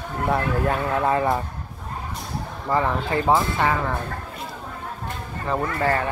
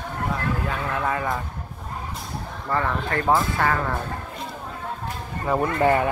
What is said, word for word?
Đây, người dân ở đây là mỗi lần khi bón sang là là quýnh bè.